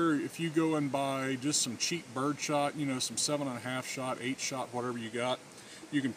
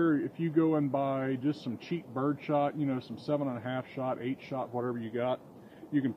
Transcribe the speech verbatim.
If you go and buy just some cheap bird shot, you know, some seven and a half shot, eight shot, whatever you got, you can